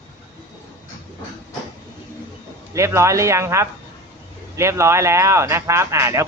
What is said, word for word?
เรียบร้อยหรือยังครับเรียบร้อยแล้วนะครับอ่าเดี๋ยว